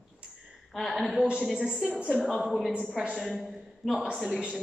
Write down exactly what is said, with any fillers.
Uh, and abortion is a symptom of women's oppression, not a solution.